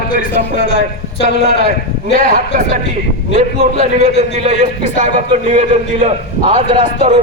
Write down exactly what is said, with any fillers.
संप्रदाय चालणार आहे. न्याय हक्कासाठी नेटनोटला निवेदन दिलं, एस पी साहेबांकडे निवेदन दिलं, आज रास्ता